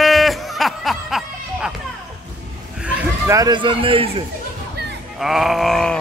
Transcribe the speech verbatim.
That is amazing. Oh.